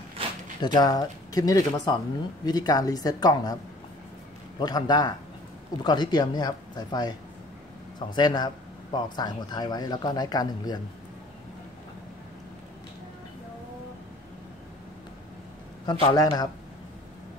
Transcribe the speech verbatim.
เดี๋ยวจะคลิปนี้เดี๋ยวจะมาสอนวิธีการรีเซ็ตกล้องนะครับรถ Honda อุปกรณ์ที่เตรียมนี่ครับสายไฟสองเส้นนะครับปอกสายหัวท้ายไว้แล้วก็ไนท์การหนึ่งเรือนขั้นตอนแรกนะครับ